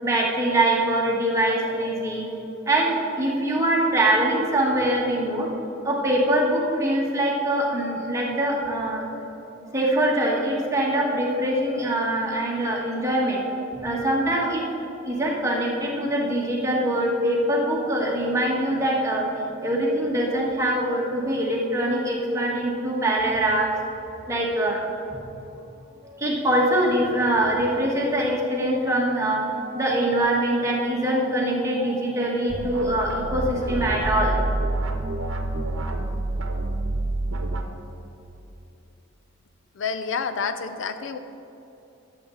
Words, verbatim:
battery life or device freezing. And if you are traveling somewhere remote, a paper book feels like a, mm, like the uh, safer choice. It's kind of refreshing uh, and uh, enjoyment. Uh, sometimes it isn't connected to the digital world. Paper book uh, remind you that uh, everything doesn't have uh, to be electronic. Expand into paragraphs like. Uh, it also ref- uh, refreshes the experience from uh, the environment and isn't connected digitally to uh, ecosystem at all. Well, yeah, that's exactly